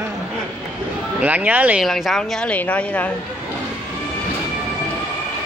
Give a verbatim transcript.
Lần nhớ liền, lần sau nhớ liền thôi chứ thôi.